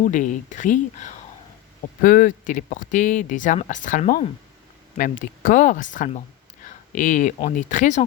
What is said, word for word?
les gris, on peut téléporter des âmes astralement, même des corps astralement. Et on est très en